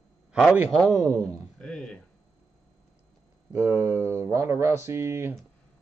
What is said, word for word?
Holly Holm. Hey. The Ronda Rousey